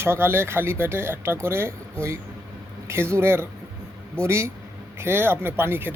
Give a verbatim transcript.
সকালে খালি পেটে একটা করে ওই খেজুরের বড়ি খেয়ে আপনি পানি খেতে